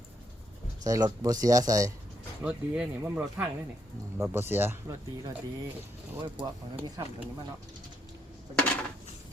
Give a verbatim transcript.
ใส่รถบ่เสียใส่รถดีนี่มันรถพังเลยนี่รถบ่เสียรถดีรถดีโอ้ยพวกของเราที่ขับตรงนี้มาเนาะ